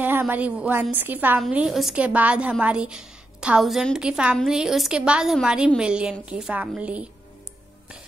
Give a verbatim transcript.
हमारी वंस की फैमिली, उसके बाद हमारी थाउजेंड की फैमिली, उसके बाद हमारी मिलियन की फैमिली।